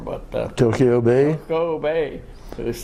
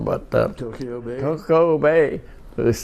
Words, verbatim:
But uh, Tokyo Bay. Tokyo Bay.